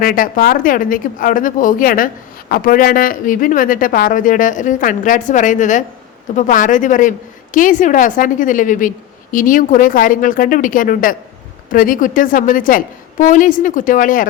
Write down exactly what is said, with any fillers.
എന്നിട്ട് പാർവതി അവിടേക്ക് അവിടെ നിന്ന് പോവുകയാണ്. അപ്പോഴാണ് വിപിൻ വന്നിട്ട് പാർവതിയോട് ഒരു കൺഗ്രാറ്റ്സ് പറയുന്നത്. അപ്പോൾ പാർവതി പറയും, കേസ് ഇവിടെ അവസാനിക്കുന്നില്ല വിപിൻ, ഇനിയും കുറേ കാര്യങ്ങൾ കണ്ടുപിടിക്കാനുണ്ട്. പ്രതി കുറ്റം സമ്മതിച്ചാൽ പോലീസിന് കുറ്റവാളിയെ